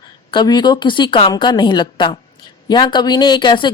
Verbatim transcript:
कवि को किसी काम का नहीं लगता। यहाँ कवि ने एक ऐसे